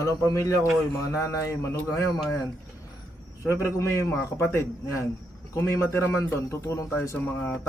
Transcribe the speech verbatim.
Ano pamilya ko, yung mga nanay, manugang, yung mga yan. Siyempre kung may mga kapatid, yan. Kung may matira man doon, tutulong tayo sa mga